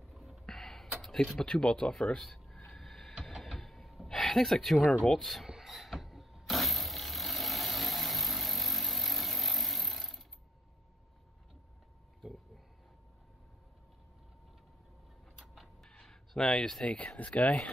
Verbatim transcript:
Take the two bolts off first. I think it's like two hundred volts. So now you just take this guy.